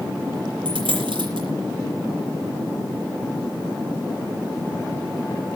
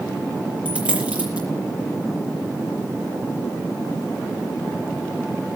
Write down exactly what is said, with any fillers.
(no speech)